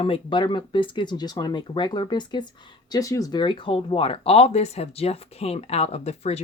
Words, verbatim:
make buttermilk biscuits and just want to make regular biscuits, just use very cold water. All this have just came out of the refrigerator.